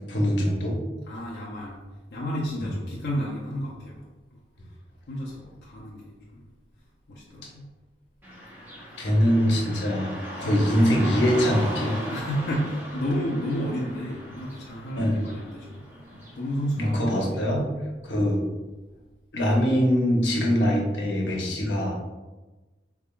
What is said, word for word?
보는 정도? 아, 야말. 야말이 진짜 좀 기깔나게 하는 것 같아요. 혼자서 다 하는 게 좀 멋있더라고요. 걔는 진짜 거의 인생 이 회차 느낌. 너무 너무 어린데 이렇게 잘하는 게 네. 말이 안 되죠. 너무 선수 음, 그거 많고. 봤어요? 그 라민 지금 나이 때 메시가